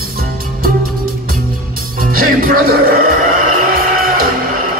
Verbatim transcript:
Hey, brother!